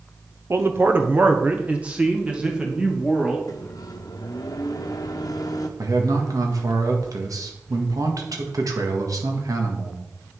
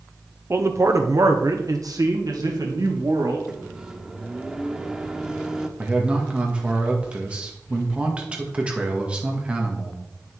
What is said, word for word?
On the part of Margaret, it seemed as if a new world... I had not gone far up this when Pont took the trail of some animal.